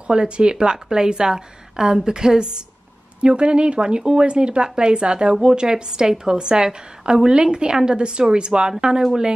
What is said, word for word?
quality black blazer, um, because you're going to need one. You always need a black blazer. They're a wardrobe staple. So I will link the And Other Stories one, and I will link